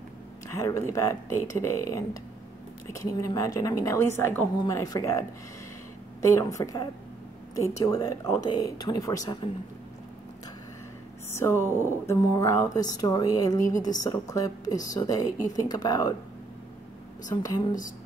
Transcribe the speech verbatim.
I had a really bad day today, and I can't even imagine. I mean, at least I go home and I forget. They don't forget. They deal with it all day, twenty-four seven. So the moral of the story, I leave you this little clip, is so that you think about sometimes